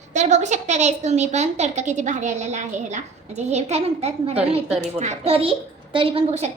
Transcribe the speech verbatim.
तर बघू शकता गाईस तुम्ही पण तडका किती भारी आलेला आहे ह्याला. म्हणजे हे काय म्हणतात तरी तरी तरी पण बघू शकता